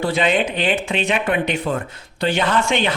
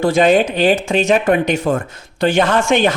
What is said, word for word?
To जा eight, eight three जा twenty four. तो यहाँ से यहाँ